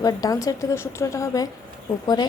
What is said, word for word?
এবার ডান সাইড থেকে সূত্রটা হবে উপরে